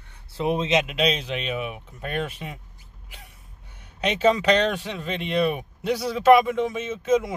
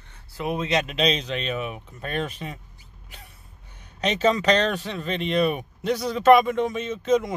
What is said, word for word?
So what we got today is a uh, comparison. A comparison video. This is probably going to be a good one.